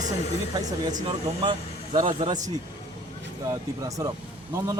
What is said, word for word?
Sini Faisal Yasin or Goma Zara Zarasi Tibra Sorok. No, no, no.